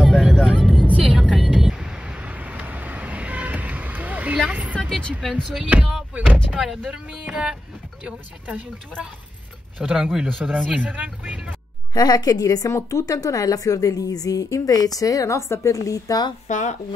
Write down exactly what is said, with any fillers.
Va bene, dai. Sì, ok. Rilassati, ci penso io, puoi continuare a dormire. Oddio, come si mette la cintura? Sto tranquillo, sto tranquillo. Sì, sto tranquillo. Eh, che dire, siamo tutte Antonella Fiordalisi. Invece la nostra Perlita fa una